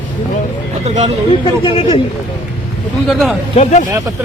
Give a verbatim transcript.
ਪੱਤਰਕਾਰ ਨੂੰ ਤੂੰ ਕਰਦਾ ਚੱਲ ਚੱਲ ਮੈਂ